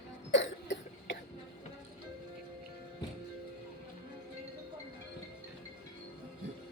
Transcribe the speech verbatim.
(no speech)